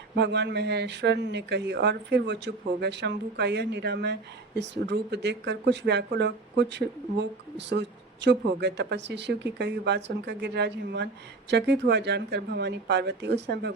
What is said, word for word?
भगवान महेश्वर ने कही और फिर वो चुप हो गए। शंभू का यह निरामय इस रूप देखकर कुछ व्याकुल और कुछ वो सोच चुप हो गए। तपस्वी शिव की कही बात सुनकर गिरिराज हिमवान चकित हुआ जानकर भवानी पार्वती उस समय